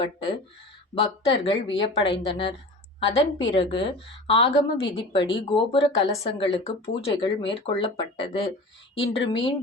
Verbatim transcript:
பட்டு பக்தர்கள் வியப்படைந்தனர். அதன் பிறகு ஆகம விதிப்படி கோபுர கலசங்களுக்கு பூஜைகள் மேற்கொள்ளப்பட்டது. இன்று மீண்டும்